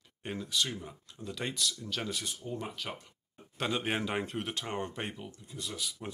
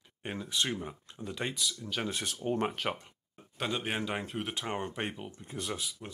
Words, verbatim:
in Sumer, and the dates in Genesis all match up. Then at the end I include the Tower of Babel, because that's when